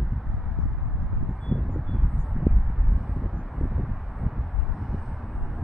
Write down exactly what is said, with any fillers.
(no speech)